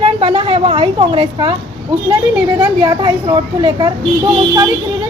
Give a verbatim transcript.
बना है वो आई कांग्रेस का, उसने भी निवेदन दिया था इस रोड को लेकर, तो उसका भी